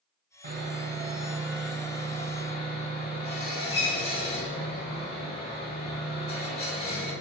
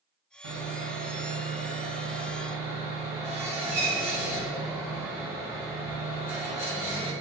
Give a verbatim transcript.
(no speech)